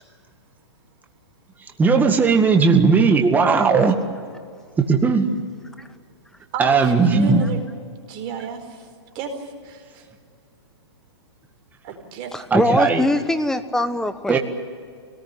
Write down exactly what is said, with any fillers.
You're the same age as me. Wow. um. G I F GIF. A GIF. Okay. Well, who's singing that song real quick? It